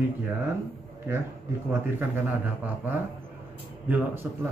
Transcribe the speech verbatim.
Demikian ya, dikhawatirkan karena ada apa-apa. Bila setelah